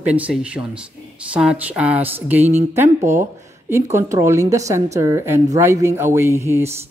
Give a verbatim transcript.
compensations, such as gaining tempo in controlling the center and driving away his